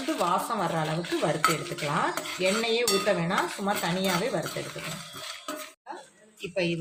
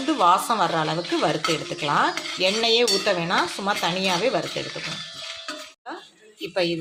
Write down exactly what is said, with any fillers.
இது வாசம் வர்ற அளவுக்கு வறுத்து எடுத்துக்கலாம். எண்ணெயே ஊற்ற வேணாம், சும்மா தனியாகவே வறுத்து எடுத்துக்கலாம். இப்போ இது